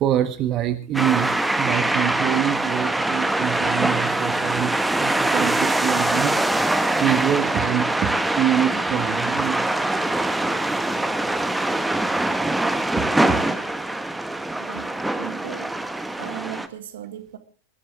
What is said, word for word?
Words like image by controlling creative environment performance efficiently visual and unique from Okay, so Deepa.